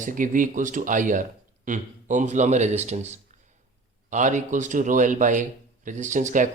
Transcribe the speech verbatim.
जैसे कि V equals to I R Ohm's law में resistance, R equals to rho L by resistance का